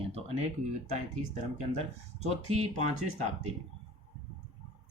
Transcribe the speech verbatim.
हैं। तो अनेक विविधताएं थी इस धर्म के अंदर। चौथी पांचवी शताब्दी में